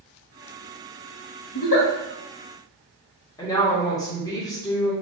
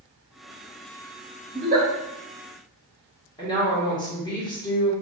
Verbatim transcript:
And now I want some beef stew.